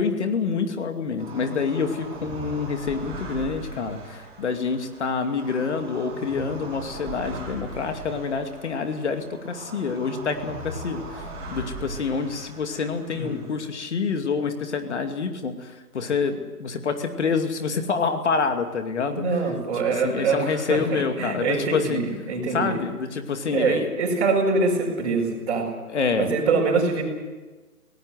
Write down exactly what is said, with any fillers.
Eu entendo muito o seu argumento, mas daí eu fico com um receio muito grande, cara, da gente estar tá migrando ou criando uma sociedade democrática, na verdade, que tem áreas de aristocracia ou de tecnocracia. Do tipo assim, onde se você não tem um curso X ou uma especialidade Y, você, você pode ser preso se você falar uma parada, tá ligado? Não, pô, tipo, é, assim, é, esse é um receio é, meu, cara. É, do tipo entendi, assim, entendi. Sabe? Do tipo assim... É, esse cara não deveria ser preso, tá? É. Mas ele pelo menos deveria...